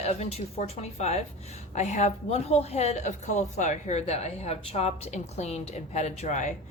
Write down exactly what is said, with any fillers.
oven to four twenty-five. I have one whole head of cauliflower here that I have chopped and cleaned and patted dry.